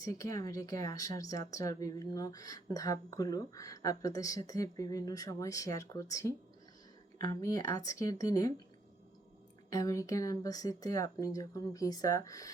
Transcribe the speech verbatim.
থেকে আমেরিকায় আসার যাত্রার বিভিন্ন ধাপগুলো আপনাদের সাথে বিভিন্ন সময় শেয়ার করছি। আমি আজকের দিনে আমেরিকান এম্বাসিতে আপনি যখন ভিসা